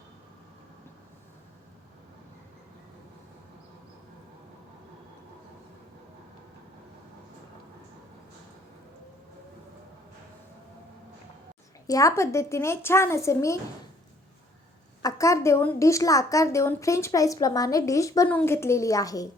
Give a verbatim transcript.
या पद्धतीने छान असे मी आकार देऊन डिशला आकार देऊन फ्रेंच फ्राईज प्रमाणे डिश बनवून घेतलेली आहे.